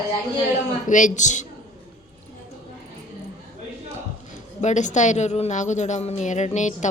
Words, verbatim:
veg ಬಡಿಸ್ತಾ ಇರೋರು ನಾಗು ದೊಡ್ಡಮ್ಮನ ಎರಡನೇ